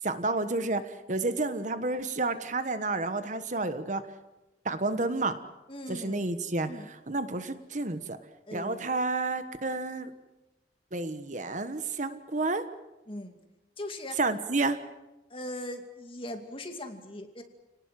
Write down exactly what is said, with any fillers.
讲到了，就是有些镜子它不是需要插在那儿，然后它需要有一个打光灯嘛，就是那一期，那不是镜子，然后它跟美颜相关，嗯，就是相机啊，呃，也不是相机，